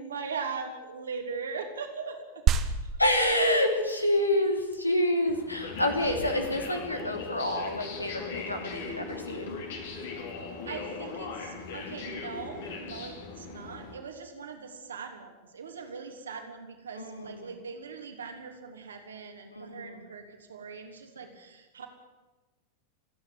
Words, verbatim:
my hand later. Cheers, cheers. Okay, so is this like your overall like favorite drum you've ever seen? I think it's, okay, no, no, it's not. It was just one of the sad ones. It was a really sad one because mm. like, like they literally banned her from heaven and put mm. her in purgatory, and it's just like how